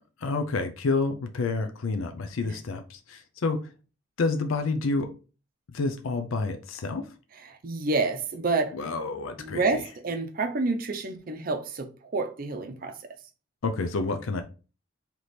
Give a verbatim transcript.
Okay, kill, repair, clean up. I see the steps. So, does the body do this all by itself? Yes, but Whoa, that's crazy. rest and proper nutrition can help support the healing process. Okay, so what can I